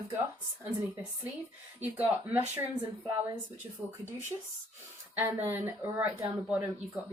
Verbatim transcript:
I've got underneath this sleeve, you've got mushrooms and flowers, which are for caduceus, and then right down the bottom you've got